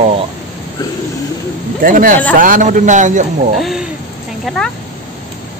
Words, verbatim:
Cái này sana mà tu na je mo. Yang kena?